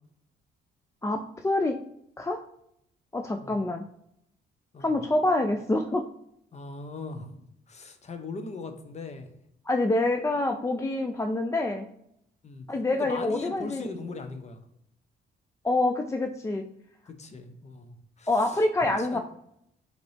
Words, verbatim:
아프리카? 어, 어, 잠깐만. 한번 어, 쳐봐야겠어. 아, 잘 모르는 것 같은데, 아니, 내가 보긴 봤는데, 음, 아니, 근데 내가 얘가 어디 많이 볼 수 있는 건지, 동물이 아닌 거야. 어, 그치, 그치. 그치? 어, 어, 아프리카에 안 참, 사.